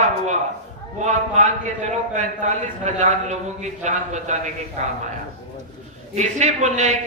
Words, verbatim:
हुआ वो आप मान के चलो पैंतालीस हजार लोगों की जान बचाने के काम आया। इसी पुण्य